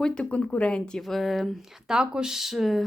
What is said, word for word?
Ходьте конкурентів. Також